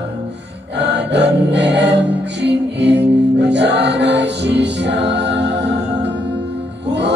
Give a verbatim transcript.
大灯亮，轻盈，我家来西厢。